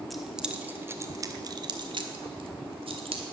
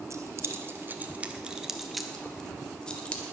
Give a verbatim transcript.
(no speech)